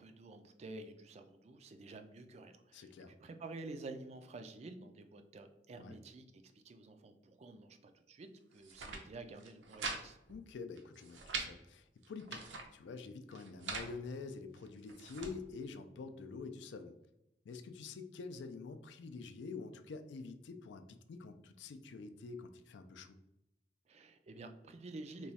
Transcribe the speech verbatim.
peu d'eau en bouteille et du savon doux, c'est déjà mieux que rien. C'est Et clair. puis préparer les aliments fragiles dans des boîtes her- Ouais. hermétiques et expliquer aux enfants pourquoi on ne mange pas tout de suite peut aussi aider à garder le bon réflexe. OK, bah, écoute, je note tout ça. Et pour les pickles, tu vois, j'évite quand même la mayonnaise et les produits laitiers et j'emporte de l'eau et du savon. Mais est-ce que tu sais quels aliments privilégier ou en tout cas éviter pour un pique-nique en toute sécurité quand il fait un peu chaud? Eh bien, privilégie les